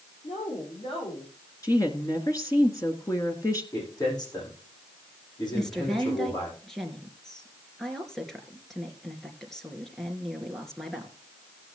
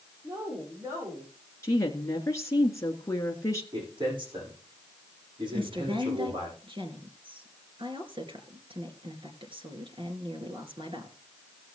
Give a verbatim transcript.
No, no. She had never seen so queer a fish. It dents them, is Mister Van impenetrable by... Dyke Jennings. I also tried to make an effective salute and nearly lost my balance.